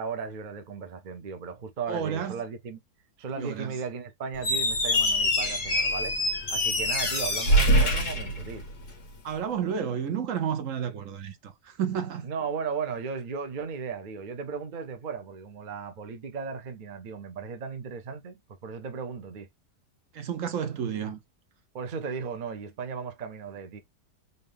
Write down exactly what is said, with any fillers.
horas y horas de conversación, tío, pero justo ahora tío, son las diez y, son las diez y media aquí en España, tío, y me está llamando mi padre a cenar, ¿vale? Así que nada, tío, hablamos en otro momento, tío. Hablamos luego y nunca nos vamos a poner de acuerdo en esto. No, bueno, bueno, yo, yo, yo ni idea, tío. Yo te pregunto desde fuera, porque como la política de Argentina, tío, me parece tan interesante, pues por eso te pregunto, tío. Es un caso de estudio. Por eso te digo, no, y España vamos camino de ti.